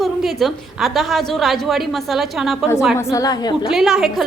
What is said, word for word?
करून घ्यायचं. आता हा जो राजवाडी मसाला छान आपण वाटून कुटलेला आहे